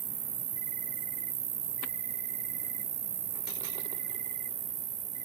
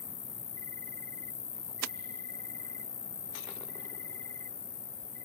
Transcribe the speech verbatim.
(no speech)